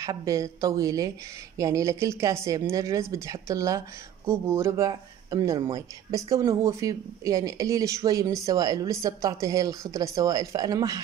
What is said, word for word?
حبة طويلة، يعني لكل كاسة من الرز بدي احط لها كوب وربع من المي. بس كونه هو في يعني قليل شوي من السوائل ولسه بتعطي هاي الخضرة سوائل، فأنا ما